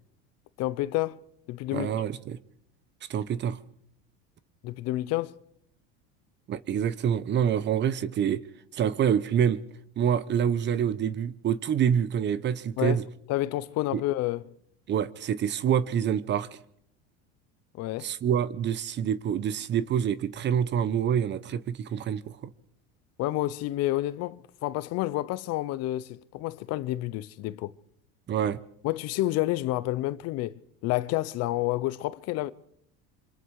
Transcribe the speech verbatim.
T'es en pétard depuis deux mille, Ouais, ouais, j'étais j'étais en pétard. depuis deux mille quinze? Ouais, exactement. Non, mais en vrai, c'était c'était incroyable. Et puis même, moi, là où j'allais au début, au tout début, quand il n'y avait pas Ouais. Tilted, T'avais ton spawn un peu. euh, ouais, c'était soit Pleasant Park, Ouais. soit de Sea Depot. De Sea Depot, j'ai été très longtemps amoureux, il y en a très peu qui comprennent pourquoi. Ouais, moi aussi, mais honnêtement, enfin, parce que moi, je vois pas ça en mode. euh, c'est- Pour moi, c'était pas le début de ce dépôt. Ouais. Moi, tu sais où j'allais, je me rappelle même plus, mais la casse là en haut à gauche, je crois pas qu'elle avait.